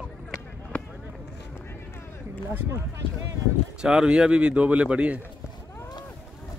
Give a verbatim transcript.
चार भैया अभी भी दो बोले पड़ी है।